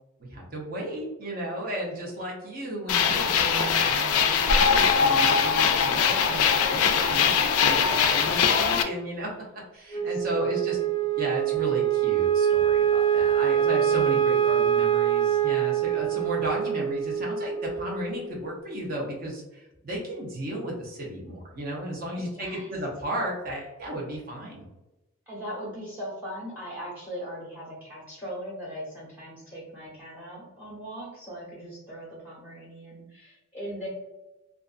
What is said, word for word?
We have to wait, you know, and just like you, we have to wait on our anniversary and our birthdays and our anniversaries and the wedding, you know? And so it's just yeah, it's really cute story about that. I 'cause I have so many great garden memories. Yeah, so, uh, some more doggy memories. It sounds like the Pomeranian could work for you though, because they can deal with the city more, you know, and as long as you take it to the Yes. park, that that would be fine. And that would be so fun. I actually already have a cat stroller that I sometimes take my cat out on walks, so I could just throw the Pomeranian in the